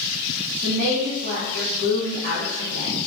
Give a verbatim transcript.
The mage's laughter boomed out of the head.